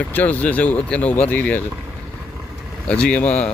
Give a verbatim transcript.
Church જે છે અત્યારના ઊભા થઈ રહ્યા છે. હજી એમાં